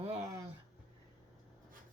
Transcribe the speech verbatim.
Oh.